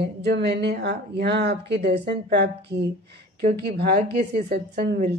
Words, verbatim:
जो मैंने यहाँ आपके दर्शन प्राप्त किए, क्योंकि भाग्य से सत्संग मिलता